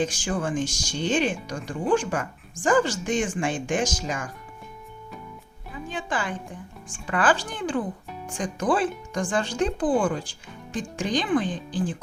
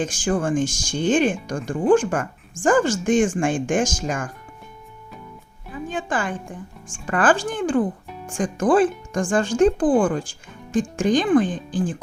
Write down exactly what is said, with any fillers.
Якщо вони щирі, то дружба завжди знайде шлях. Пам'ятайте, справжній друг – це той, хто завжди поруч, підтримує і ніколи